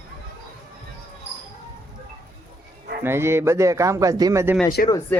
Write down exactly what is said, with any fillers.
ને હજી બધે કામકાજ ધીમે ધીમે શરૂ જ છે.